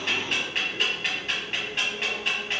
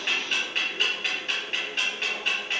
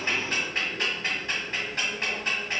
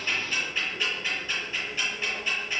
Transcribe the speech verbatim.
(no speech)